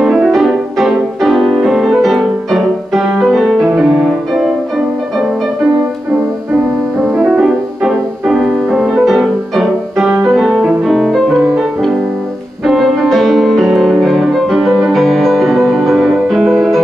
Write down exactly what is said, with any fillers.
(no speech)